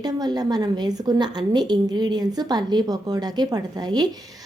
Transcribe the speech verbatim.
వేయడం వల్ల మనం వేసుకున్న అన్ని ఇంగ్రీడియంట్స్ పల్లీ పకోడాకి పడతాయి.